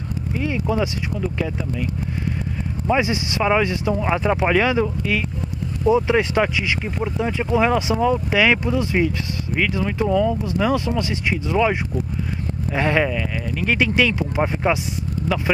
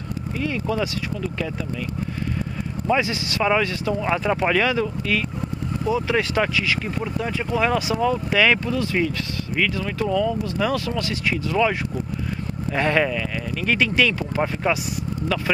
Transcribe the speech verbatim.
E quando assiste quando quer também. Mas esses faróis estão atrapalhando. E outra estatística importante é com relação ao tempo dos vídeos. Vídeos muito longos não são assistidos, lógico. É, ninguém tem tempo para ficar na frente